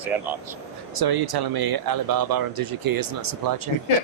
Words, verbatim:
Sandbox. So are you telling me Alibaba and DigiKey isn't a supply chain? Yeah.